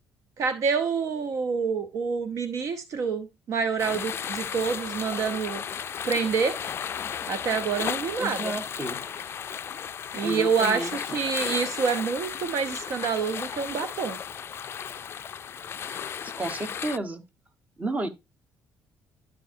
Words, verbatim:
Cadê o, o ministro maioral do- de todos mandando prender? Até agora eu não vi nada. Exato. E eu acho que isso é muito mais escandaloso do que um batom. Com certeza. Não,